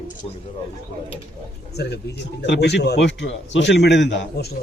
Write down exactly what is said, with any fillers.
sir BJP post social ಮೀಡಿಯಾದಿಂದ